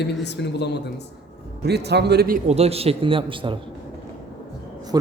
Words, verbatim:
Evin ismini bulamadınız. Burayı tam böyle bir oda şeklinde yapmışlar.